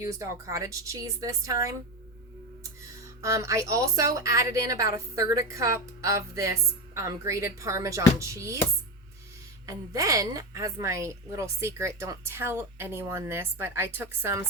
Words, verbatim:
used all cottage cheese this time. Um, I also added in about a third a cup of this um, grated Parmesan cheese. And then, as my little secret, don't tell anyone this, but I took some